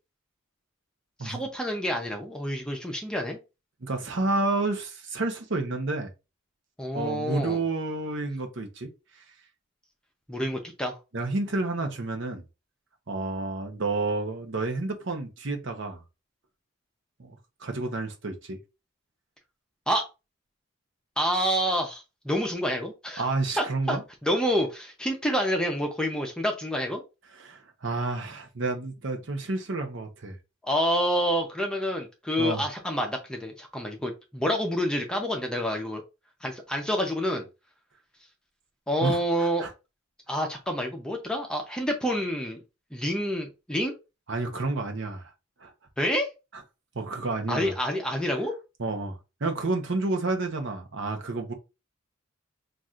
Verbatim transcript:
사고 파는 게 아니라고? 어, 이거 좀 신기하네. 그러니까 사, 살 수도 있는데, 어, 어, 무료인 것도 있지. 모르는 것도 있다. 내가 힌트를 하나 주면은, 어, 너, 너의 핸드폰 뒤에다가 어, 가지고 다닐 수도 있지. 아, 아, 너무 준 거 아니야, 이거? 아씨, 그런가? 너무 힌트가 아니라 그냥 뭐 거의 뭐 정답 준 거 아니야, 이거? 아, 내가, 나 좀 실수를 한 것 같아. 어, 그러면은, 그, 아, 어, 잠깐만. 나 근데, 내- 잠깐만. 이거 뭐라고 부르는지를 까먹었네. 내가 이거 안, 써- 안 써가지고는. 어, 아, 잠깐만. 이거 뭐였더라? 아, 핸드폰 링, 링? 아니, 그런 거 아니야. 에? 어, 그거 아니, 아니야. 아니, 아니라고? 어, 그냥 그건 돈 주고 사야 되잖아. 아, 그거 뭐,